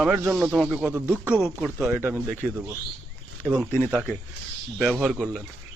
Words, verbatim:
নামের জন্য তোমাকে কত দুঃখ ভোগ করতে হয় এটা আমি দেখিয়ে দেবো। এবং তিনি তাকে ব্যবহার করলেন।